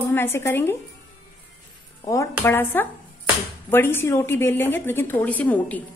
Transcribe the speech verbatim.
हम ऐसे करेंगे और बड़ा सा बड़ी सी रोटी बेल लेंगे, लेकिन थोड़ी सी मोटी।